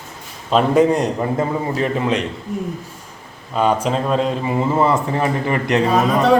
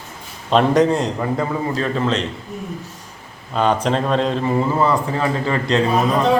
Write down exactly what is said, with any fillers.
പണ്ടേന് പണ്ട് നമ്മള് മുടി വെട്ടുമ്പളേ അച്ഛനൊക്കെ വരെ ഒരു മൂന്ന് മാസത്തിന് കണ്ടിട്ട് വെട്ടിയാൽ മൂന്ന്